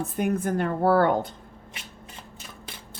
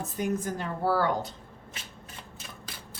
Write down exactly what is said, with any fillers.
things in their world.